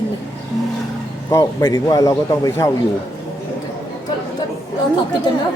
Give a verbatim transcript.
ก็ไม่ถึงว่าเราก็ต้องไปเช่าอยู่ก็ก็เราติดกันแล้ว